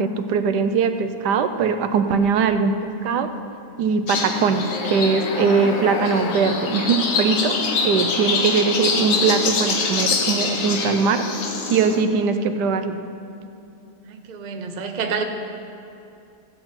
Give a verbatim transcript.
tu preferencia de pescado, pero acompañado de algún pescado, y patacones, que es eh, plátano verde frito. Eh, tiene que ser ese un plato para comer como junto al mar, sí o sí tienes que probarlo. Ay, qué bueno, sabes que acá